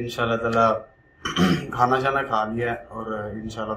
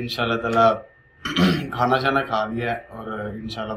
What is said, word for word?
इंशाल्लाह ताला खाना शाना खा लिया है और इंशाल्लाह